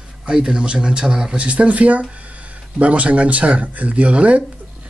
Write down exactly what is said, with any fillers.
Ahí tenemos enganchada la resistencia. Vamos a enganchar el diodo L E D